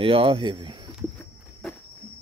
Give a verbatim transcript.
Y'all heavy.